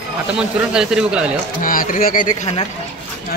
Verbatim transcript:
आता मंचुरियन खाली तरी भूक लागली हो. हां तरी काहीतरी खाणार.